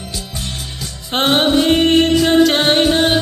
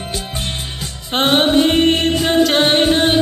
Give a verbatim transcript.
আমি তো চাই না